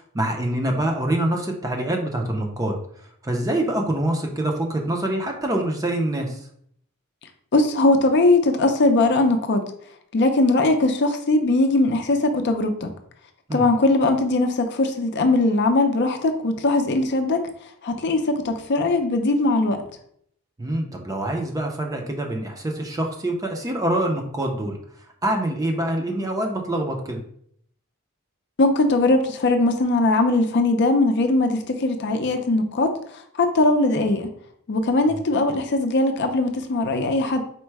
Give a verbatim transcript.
مع إننا بقى قرينا نفس التعليقات بتاعة النقاد، فإزاي بقى أكون واثق كده في وجهة نظري حتى لو مش زي الناس؟ بُص، هو طبيعي تتأثّر بآراء النقاد، لكن رأيك الشخصي بييجي من إحساسك وتجربتك. طبعًا كل بقى ما تدّي نفسك فرصة تتأمل العمل براحتك وتلاحظ إيه اللي شدّك، هتلاقي ثقتك في رأيك بتزيد مع الوقت. إمم، طب لو عايز بقى أفرّق كده بين إحساسي الشخصي وتأثير آراء النقاد دول، أعمل إيه بقى؟ لإني أوقات باتلخبط كده. ممكن تجرّب تتفرّج مثلًا على العمل الفني ده من غير ما تفتكر تعليقات النقاد حتى لو لدقايق، وكمان اكتب أول إحساس جالك قبل ما تسمع رأي أي حد.